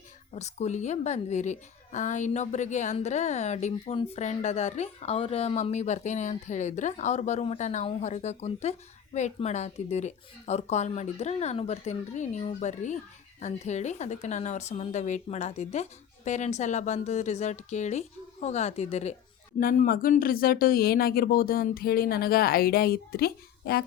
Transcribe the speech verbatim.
ಅವ್ರ ಸ್ಕೂಲಿಗೆ ಬಂದ್ವಿ ರೀ. ಇನ್ನೊಬ್ಬರಿಗೆ ಅಂದ್ರೆ ಡಿಂಪುನ್ ಫ್ರೆಂಡ್ ಅದಾರ ರೀ, ಅವ್ರ ಮಮ್ಮಿ ಬರ್ತೇನೆ ಅಂತ ಹೇಳಿದ್ರು. ಅವ್ರು ಬರೋ ಮಟ ನಾವು ಹೊರಗೆ ಕುಂತು ವೇಟ್ ಮಾಡತ್ತಿದ್ದೀವಿ ರೀ. ಅವ್ರು ಕಾಲ್ ಮಾಡಿದ್ರು, ನಾನು ಬರ್ತೇನೆ ರೀ ನೀವು ಬರ್ರಿ ಅಂಥೇಳಿ. ಅದಕ್ಕೆ ನಾನು ಅವ್ರ ಸಂಬಂಧ ವೇಟ್ ಮಾಡತ್ತಿದ್ದೆ. ಪೇರೆಂಟ್ಸ್ ಎಲ್ಲ ಬಂದು ರಿಸಲ್ಟ್ ಕೇಳಿ ಹೋಗತ್ತಿದ್ದೆ ರೀ. ನನ್ನ ಮಗನ ರಿಸಲ್ಟ್ ಏನಾಗಿರ್ಬೋದು ಅಂಥೇಳಿ ನನಗೆ ಐಡಿಯಾ ಇತ್ತು ರೀ. ಯಾಕೆ